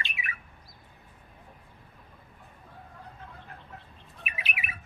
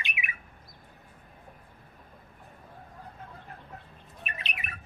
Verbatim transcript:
(no speech)